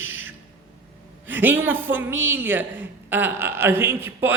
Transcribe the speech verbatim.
Em uma família, a, a gente pode